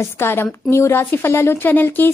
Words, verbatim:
నమస్కారం న్యూ రాశి ఫలాలు ఛానల్ కి